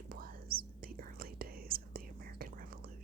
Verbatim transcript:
was the early days of the American Revolution.